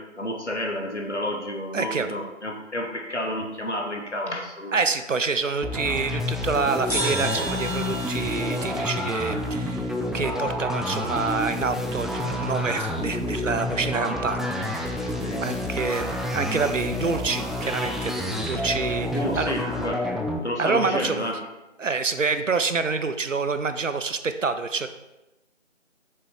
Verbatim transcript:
la mozzarella mi sembra logico, eh, che... no, è, un, è un peccato non chiamarla in causa. Eh sì, poi ci sono tutti, tutta la, la filiera insomma, dei prodotti tipici che, che portano insomma, in alto il nome de, della cucina campana. Anche, anche vabbè, i dolci, chiaramente, i dolci a, a Roma non so, eh, i prossimi erano i dolci, l'ho, l'ho immaginato, l'ho sospettato, perciò